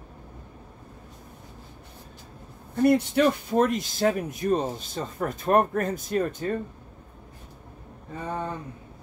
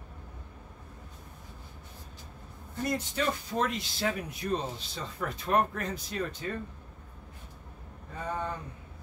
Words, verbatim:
I mean, it's still forty-seven joules, so for a twelve gram C O two, um,